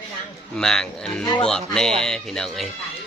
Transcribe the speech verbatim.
หมางอันบวบแน่พี่น้องเอ้ย